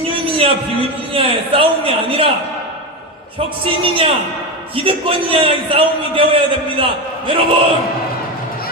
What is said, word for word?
신윤이냐 비윤이냐의 싸움이 아니라 혁신이냐 기득권이냐의 싸움이 되어야 됩니다. 여러분!